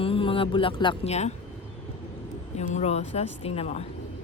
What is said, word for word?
Mga bulaklak niya. Yung rosas, tingnan mo.